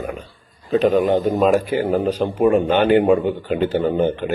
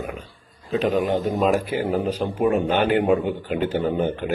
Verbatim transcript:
Better ಅಲ್ಲ. ಅದನ್ನ ಮಾಡೋಕ್ಕೆ ನನ್ನ ಸಂಪೂರ್ಣ ನಾನೇನು ಮಾಡಬೇಕು ಖಂಡಿತ ನನ್ನ ಕಡೆ